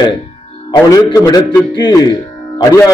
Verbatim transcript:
அவள் இருக்கும் இடத்துக்கு அடியார்